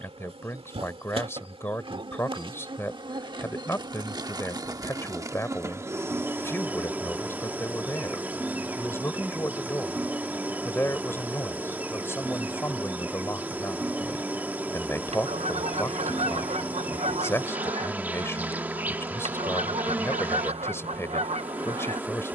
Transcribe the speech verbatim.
at their brink by grass and garden produce that, had it not been for their perpetual babbling, few would have noticed that they were there. He was looking toward the door, for there was a noise like someone fumbling with the lock about it, and they talked from clock to clock and possessed of animation which Missus Garland had never had anticipated when she first